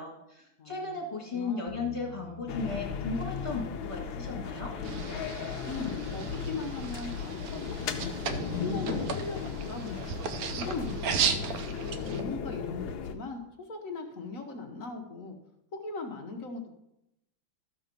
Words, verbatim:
최근에 보신 영양제 광고 중에 궁금했던 문구가 있으셨나요? 음, 먹기만 하면 감사하고 힘내는 필요가 없다는 거. 이건 몰랐어. 제목과 이름은 있지만 소속이나 경력은 안 나오고 후기만 많은 경우도